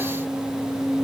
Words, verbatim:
(no speech)